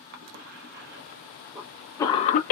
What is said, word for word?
(no speech)